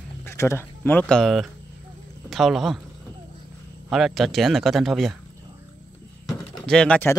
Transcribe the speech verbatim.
cho đó mỗi lúc cờ thâu ló họ đã cho chén này có thân thâu bây giờ giờ ngay chạy